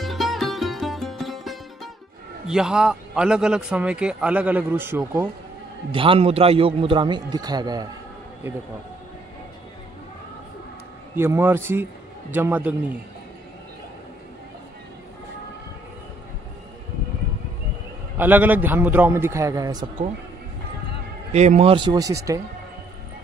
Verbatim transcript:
यहाँ अलग अलग समय के अलग अलग ऋषियों को ध्यान मुद्रा, योग मुद्रा में दिखाया गया है। ये देखो, ये महर्षि जमदग्नि है। अलग अलग ध्यान मुद्राओं में दिखाया गया है सबको। ये महर्षि वशिष्ठ है।